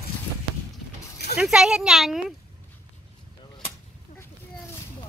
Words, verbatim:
น้ำใจเห็นยัง